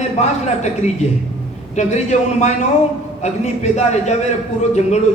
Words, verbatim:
बांसड़ा टकरी जे टकरी जे उन मायनो अग्नि पैदा रे जावे पूरो जंगल